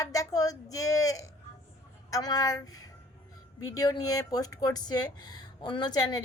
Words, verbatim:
আর দেখো যে আমার ভিডিও নিয়ে পোস্ট করছে অন্য চ্যানেলে